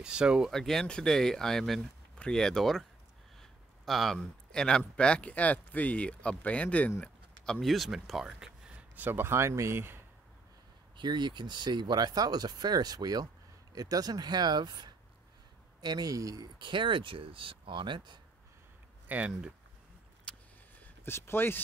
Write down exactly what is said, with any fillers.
So again today I am in Prijedor, um, and I'm back at the abandoned amusement park. So behind me here you can see what I thought was a Ferris wheel. It doesn't have any carriages on it, and this place